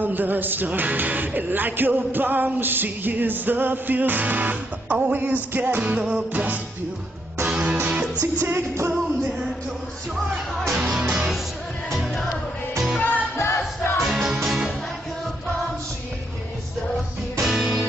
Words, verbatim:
The star, and like a bomb, she is the fuse, always getting the best of you. Tick tick boom, there goes your heart. You should have known it from the start. And like a bomb, she is the fuse.